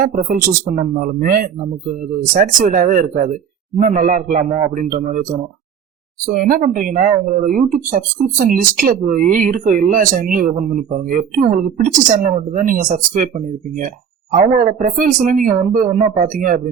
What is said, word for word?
Profile choose பண்ணனாலுமே நமக்கு அது சாட்டிஸ்ஃபைடாகவே இருக்காது, இன்னும் நல்லா இருக்கலாமோ அப்படின்ற மாதிரி தோணும். ஸோ என்ன பண்ணுறீங்கன்னா உங்களோட யூடியூப் சப்ஸ்கிரிப்ஷன் லிஸ்ட்டில் போய் இருக்கிற எல்லா சேனலையும் ஓப்பன் பண்ணி பாருங்கள். எப்படி உங்களுக்கு பிடிச்ச சேனலை மட்டும் தான் நீங்கள் சப்ஸ்கிரைப் பண்ணியிருப்பீங்க, அவங்களோட ப்ரொஃபைல்ஸ்லாம் நீங்கள் ஒன் பை ஒன்னாக பார்த்தீங்க அப்படின்னு